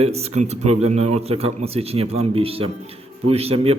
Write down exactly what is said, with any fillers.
sıkıntı problemlerin ortaya kalkması için yapılan bir işlem. Bu işlem yap